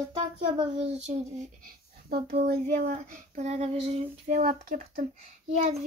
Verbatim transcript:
Tak, ja bym wyrzucił, bo były dwie łapki, bo tata wyrzucił dwie łapki, a potem ja dwie.